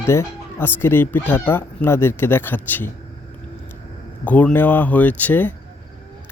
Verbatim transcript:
আজকের এই পিঠাটা আপনাদেরকে দেখাচ্ছি। গুড় নেওয়া হয়েছে